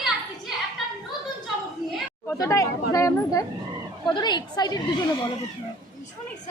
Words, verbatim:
কতটা কতটা এক্সাইটেড দুজনে বলো প্রথমে? ভীষণ